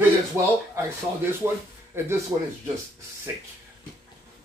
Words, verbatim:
As well, I saw this one, and this one is just sick.